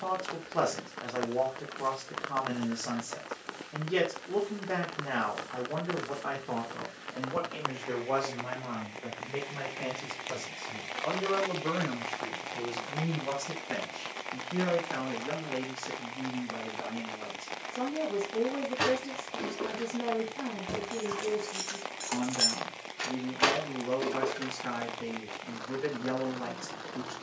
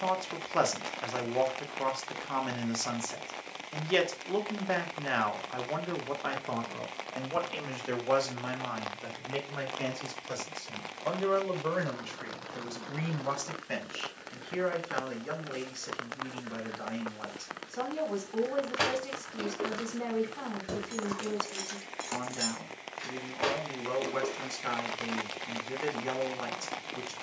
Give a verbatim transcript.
thoughts were pleasant as I walked across the common in the sunset. And yet, looking back now, I wonder what I thought of, and what image there was in my mind that could make my fancies pleasant. Under a laburnum tree, there was a green rustic bench, and here I found a young lady sitting reading by the dying light. Sonia was always the first excuse for a dismarried family to feel irritated. On down, reading all the low western sky bathed in vivid yellow light, which